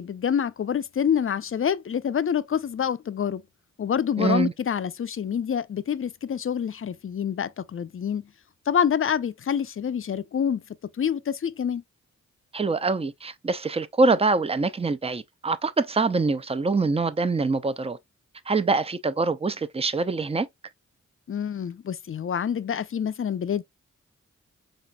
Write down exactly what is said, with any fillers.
بتجمع كبار السن مع الشباب لتبادل القصص بقى والتجارب، وبرضه برامج إمم. كده على السوشيال ميديا بتبرز كده شغل الحرفيين بقى التقليديين. طبعا ده بقى بيتخلي الشباب يشاركوهم في التطوير والتسويق كمان. حلو أوي، بس في القرى بقى والأماكن البعيدة، أعتقد صعب إنه يوصل لهم النوع ده من المبادرات، هل بقى في تجارب وصلت للشباب اللي هناك؟ امم بصي، هو عندك بقى في مثلا بلاد